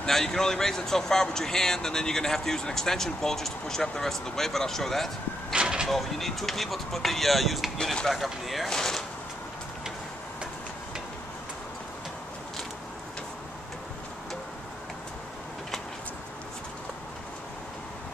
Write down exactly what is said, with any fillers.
Now you can only raise it so far with your hand, and then you're going to have to use an extension pole just to push it up the rest of the way, but I'll show that. So you need two people to put the uh, unit back up in the air.